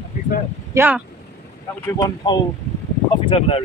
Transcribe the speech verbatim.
Yeah. That would be one whole coffee table area.